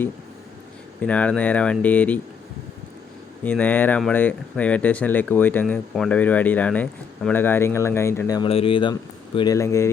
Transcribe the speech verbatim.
പിന്നെ അവിടെ നേരെ വണ്ടി കയറി ഈ നേരെ നമ്മൾ റെയിൽവേ സ്റ്റേഷനിലേക്ക് പോയിട്ട് അങ്ങ് പോകേണ്ട പരിപാടിയിലാണ്. നമ്മളെ കാര്യങ്ങളെല്ലാം കഴിഞ്ഞിട്ടുണ്ട്. നമ്മളൊരുവിധം പീടിയെല്ലാം കയറി